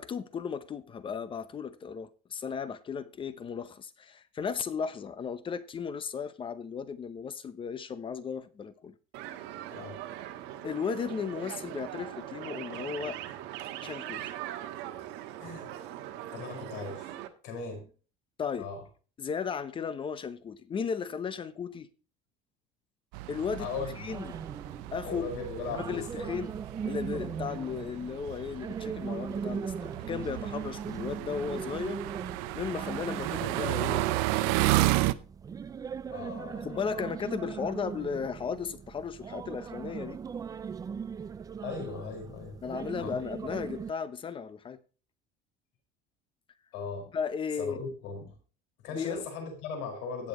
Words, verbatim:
مكتوب، كله مكتوب، هبقى ابعتهولك تقراه، بس انا قاعد احكي لك ايه كملخص. في نفس اللحظه انا قلت لك كيمو لسه واقف مع الواد ابن الممثل بيشرب معاه سجاره في البلكونه. الواد ابن الممثل بيعترف لكيمو ان هو شنكوش. انا كنت عارف كمان. طيب اه زياده عن كده ان هو شنكوتي. مين اللي خلاه شنكوتي؟ الواد هقول التخين، اخو الراجل اللي بيلعب الراجل بيس. التخين اللي بي- بتاع ال- اللي هو ايه اللي بيتشكل مع الواد بتاع الاستاذ، كان بيتحرش بالواد ده وهو صغير، مما خلانا ما خد بالك انا كاتب الحوار ده قبل حوادث التحرش والحاجات الاخرانيه دي. ايوه ايوه ايوه انا عاملها بقى من قبلها، جبتها بسنه ولا حاجه. اه فايه سبب ما كانش بي... لسه حد اتكلم على الحوار ده.